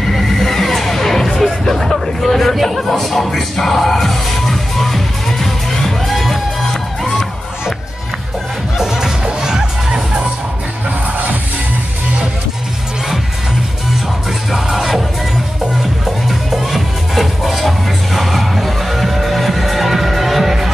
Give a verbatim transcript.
She's still covered in glitter.